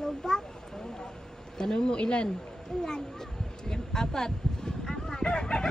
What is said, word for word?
Lubak. Tanong mo ilan? Ilan? Apat. Apat.